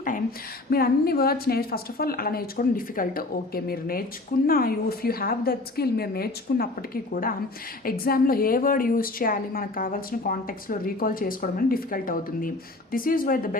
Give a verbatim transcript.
Time మీరు అన్ని words నేర్చు ఫస్ట్ ఆఫ్ ఆల్ అలా నేర్చుకోవడం డిఫికల్ట్. ఓకే, మీరు నేర్చుకున్న if you have that skill, మీరు నేర్చుకున్నప్పటికీ కూడా ఎగ్జామ్లో ఏ వర్డ్ యూజ్ చేయాలి, మనకు కావాల్సిన కాంటెక్స్లో రీకాల్ చేసుకోవడం అనేది డిఫికల్ట్ అవుతుంది. This is why the